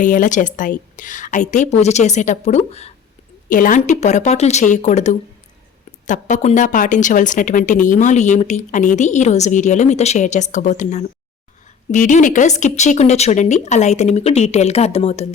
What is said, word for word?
అయ్యేలా చేస్తాయి. అయితే పూజ చేసేటప్పుడు ఎలాంటి పొరపాట్లు చేయకూడదు, తప్పకుండా పాటించవలసినటువంటి నియమాలు ఏమిటి అనేది ఈరోజు వీడియోలో మీతో షేర్ చేసుకోబోతున్నాను. వీడియోని ఇక్కడ స్కిప్ చేయకుండా చూడండి, అలా అయితేనే మీకు డీటెయిల్గా అర్థమవుతుంది.